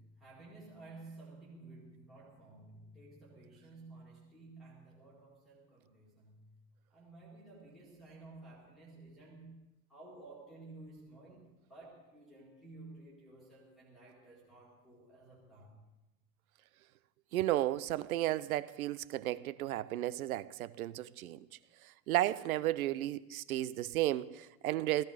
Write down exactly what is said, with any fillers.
Happiness is something built, not found. It takes the patience, honesty, and a lot of self-compassion. And maybe the biggest sign of happiness isn't how often you smile, but you gently you treat yourself when life does not go as a plan. You know, something else that feels connected to happiness is acceptance of change. Life never really stays the same, and